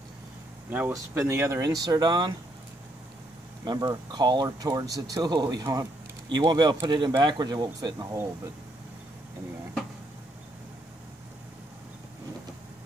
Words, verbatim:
Now we'll spin the other insert on. Remember, collar towards the tool. You don't, you won't be able to put it in backwards, it won't fit in the hole, but anyway.